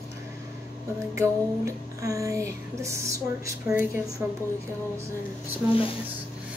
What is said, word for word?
with a gold eye. This works pretty good for blue gills and small bass.